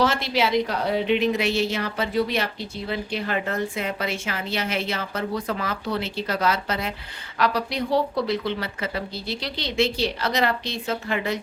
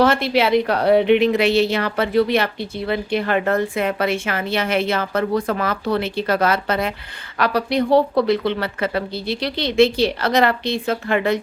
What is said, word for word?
बहुत ही प्यारी रीडिंग रही है। यहाँ पर जो भी आपकी जीवन के हर्डल्स है, परेशानियां है, यहाँ पर वो समाप्त होने की कगार पर है। आप अपनी होप को बिल्कुल मत ख़त्म कीजिए, क्योंकि देखिए अगर आपकी इस वक्त हर्डल